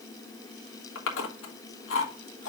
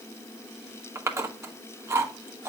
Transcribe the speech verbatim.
(no speech)